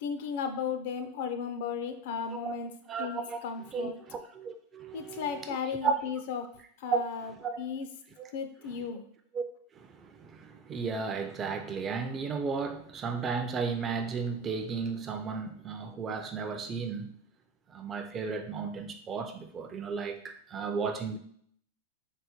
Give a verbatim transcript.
Thinking about them or remembering uh, moments brings comfort. It's like carrying a piece of uh, peace with you. Yeah, exactly. And you know what? Sometimes I imagine taking someone uh, who has never seen uh, my favorite mountain spots before, you know, like uh, watching